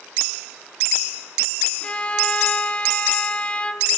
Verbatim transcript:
(no speech)